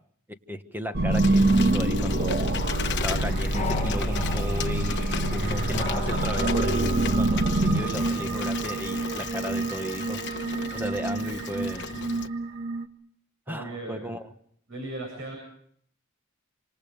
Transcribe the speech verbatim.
E es que la cara que él puso ahí cuando estaba cayendo y se tiró con todo y dijo que no pase otra vez por ahí. Y cuando no siguió y la otra le dijo gracias y la cara de todo y dijo, o sea, de Andrew fue, Sí, ah, fue de, como, de liberación.